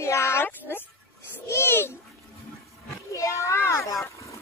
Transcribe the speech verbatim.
Ja,